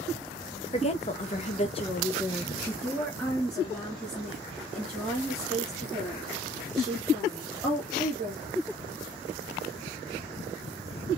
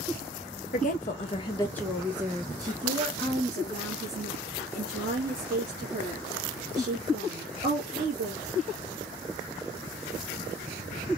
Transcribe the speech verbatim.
Forgetful of her habitual reserve, she threw her arms around his neck and drawing his face to her, she said, "Oh, Abel."